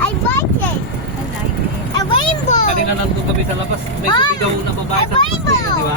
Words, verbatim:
I like it. I like it. A rainbow. Kanina nandun kami sa labas. May sumigaw na babae sa poste, di ba?